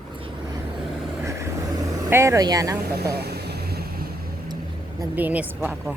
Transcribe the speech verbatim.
Pero yan ang totoo. Naglinis po ako.